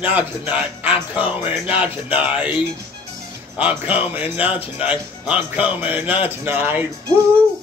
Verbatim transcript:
Not tonight, I'm coming out tonight. I'm coming out tonight. I'm coming out tonight. Woo!